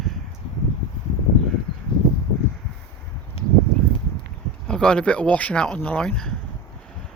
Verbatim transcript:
I've got a bit of washing out on the line.